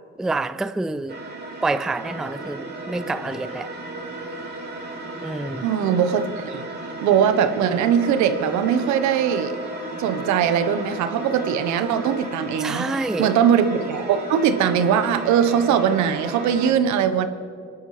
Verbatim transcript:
หลานก็คือปล่อยผ่านแน่นอนก็คือ ไม่กลับมาเรียนแหละ อืม เออโบเข้าใจโบว่าแบบเหมือนอันนี้คือเด็กแบบว่าไม่ค่อยได้สนใจอะไรด้วยไหมคะเพราะปกติอันเนี้ยเราต้องติดตามเอง ใช่ เหมือนตอนโมเด็กๆโบต้องติดตามเองว่า เออเขาสอบวันไหนเขาไปยื่นอะไรวัน